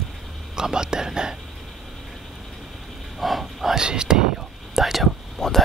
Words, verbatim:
頑張ってるね。うん、安心していいよ。大丈夫。問題